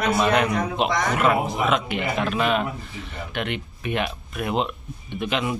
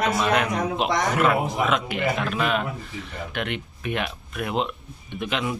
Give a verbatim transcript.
kemarin kok kurang sreg ya, karena dari pihak Brewok itu kan